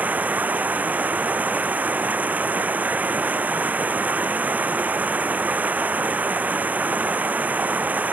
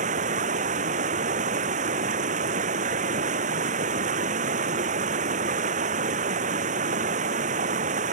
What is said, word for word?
(no speech)